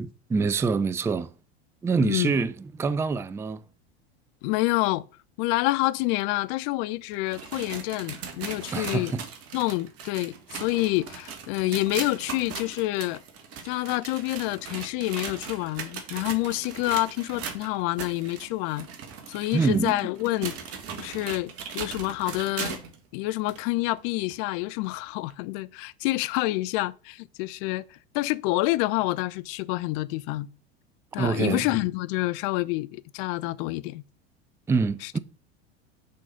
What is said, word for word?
没错，没错。那你嗯，是刚刚来吗？没有，我来了好几年了，但是我一直拖延症，没有去弄，对，所以呃也没有去，就是加拿大周边的城市也没有去玩，然后墨西哥啊，听说挺好玩的，也没去玩，所以一直嗯，在问，就是有什么好的，有什么坑要避一下，有什么好玩的介绍一下，就是，但是国内的话，我倒是去过很多地方。呃，也不是 OK，很多，就是稍微比加拿大多一点。嗯，